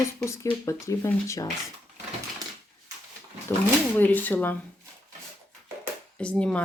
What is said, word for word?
розпусків потрібен час. Тому вирішила знімати